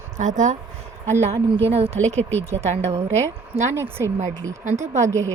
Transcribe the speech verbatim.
ಆಗ ಅಲ್ಲ ನಿಮಗೇನಾದ್ರು ತಲೆ ಕೆಟ್ಟಿದೆಯಾ ತಾಂಡವ್ ಅವರೇ, ನಾನು ಯಾಕೆ ಸೈನ್ ಮಾಡಲಿ ಅಂತ ಭಾಗ್ಯ ಹೇಳಿ